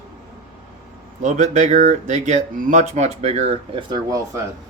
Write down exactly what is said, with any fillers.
A little bit bigger. They get much, much bigger if they're well fed.